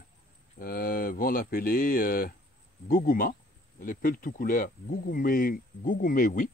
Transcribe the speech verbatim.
euh, vont l'appeler euh, Gougouma. Les peuls tout couleur Gougouméoui.